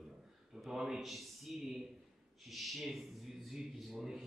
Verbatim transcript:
Тобто вони чи з Сирії, чи ще звідкись вони